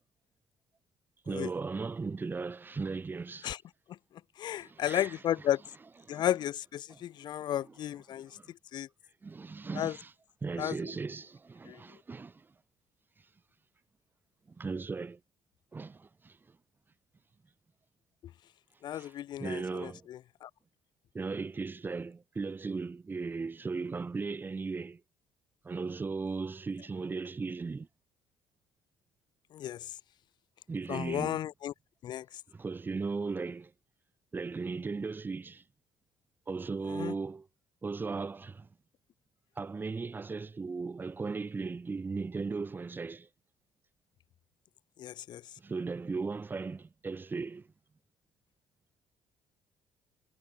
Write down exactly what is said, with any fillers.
Okay. No, I'm not into that that games. I like the fact that you have your specific genre of games and you stick to it. That's Yes, that's yes, yes. very good. That's why That's really you nice, know honestly. you know it is like flexible, uh, so you can play anywhere and also switch models easily, Yes. From easily one game to the next. because you know like like Nintendo Switch Mm-hmm. also also have have many access to iconic Nin- Nintendo franchise, Yes, yes. so that you won't find elsewhere.